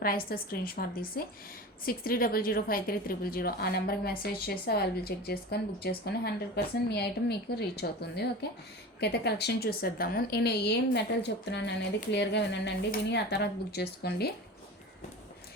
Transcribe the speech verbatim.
ప్రైస్తో screen shot తీసి six three double zero five three triple zero ఆ నెంబర్కి మెసేజ్ చేసి అవైలబుల్ చెక్ చేసుకొని బుక్ చేసుకొని హండ్రెడ్ పర్సెంట్ మీ ఐటమ్ మీకు రీచ్ అవుతుంది. ఓకే, ఇకైతే కలెక్షన్ చూసేద్దాము. నేను ఏం మెటల్ చెప్తున్నాను అనేది క్లియర్గా వినండి, విని ఆ తర్వాత బుక్ చేసుకోండి.